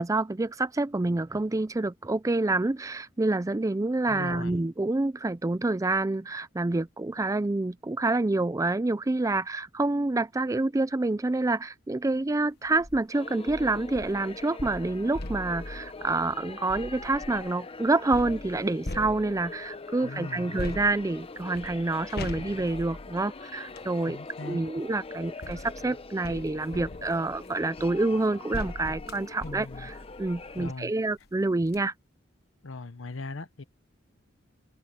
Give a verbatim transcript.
Do cái việc sắp xếp của mình ở công ty chưa được ô kê lắm, nên là dẫn đến là Rồi. mình cũng phải tốn thời gian làm việc cũng khá là cũng khá là nhiều. Ấy, nhiều khi là không đặt ra cái ưu tiên cho mình, cho nên là những cái, a, task mà chưa cần thiết lắm thì lại làm trước, mà đến lúc mà, ờ, có những cái task mà nó gấp hơn thì lại để sau, nên là cứ Đúng phải dành rồi. thời gian để hoàn thành nó xong rồi mới đi về được, đúng không? Rồi, mình OK. nghĩ là cái cái sắp xếp này để làm việc, ờ, gọi là, tối ưu hơn cũng là một cái quan trọng đấy. Ừm, mình sẽ, Rồi. ơ, lưu ý nha. Rồi, ngoài ra đó thì